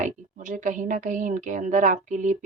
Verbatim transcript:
आएगी। मुझे कहीं ना कहीं इनके अंदर आपके लिए